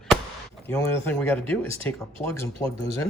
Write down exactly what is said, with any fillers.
The only other thing we got to do is take our plugs and plug those in.